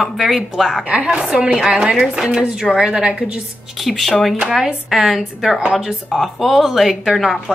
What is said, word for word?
very black. I have so many eyeliners in this drawer that I could just keep showing you guys, and they're all just awful. Like, they're not black.